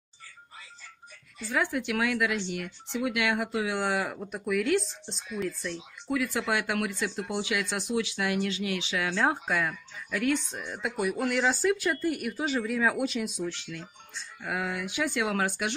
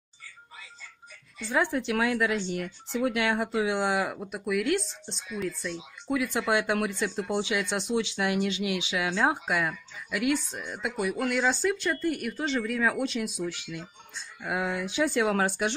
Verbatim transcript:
Здравствуйте, мои дорогие! Сегодня я готовила вот такой рис с курицей. Курица по этому рецепту получается сочная, нежнейшая, мягкая. Рис такой, он и рассыпчатый, и в то же время очень сочный. Сейчас я вам расскажу,